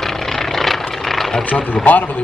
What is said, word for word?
That's under the bottom of the